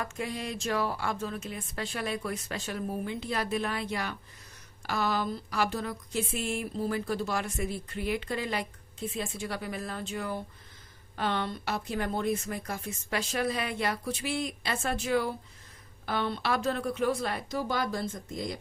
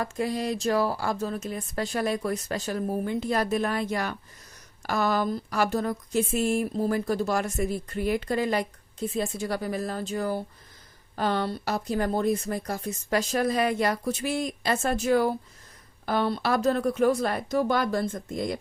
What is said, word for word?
बात कहें जो आप दोनों के लिए स्पेशल है, कोई स्पेशल मोमेंट याद दिलाएं या आम, आप दोनों किसी मोमेंट को दोबारा से रिक्रिएट करें, लाइक किसी ऐसी जगह पे मिलना जो आम, आपकी मेमोरीज में काफ़ी स्पेशल है, या कुछ भी ऐसा जो आम, आप दोनों को क्लोज लाए, तो बात बन सकती है ये।